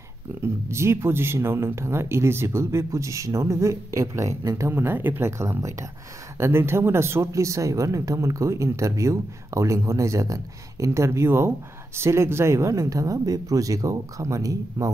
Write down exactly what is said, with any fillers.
जि पोजिशनाव नोंथाङा एलिजिबल बे पोजिशनाव नोङो एप्लाइ नोंथांमोना एप्लाइ खालामबाय था दा नोंथांमोना सर्ट लिस्ट जायोबा नोंथांमोनखौ इन्टारभिउआव लिंहरनाय जागोन इन्टारभिउआव सेलेक्ट जायोबा नोंथाङा बे प्रजेक्टआव खामानि माव